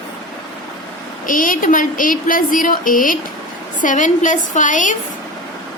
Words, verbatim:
eight, eight plus zero, eight. seven plus five,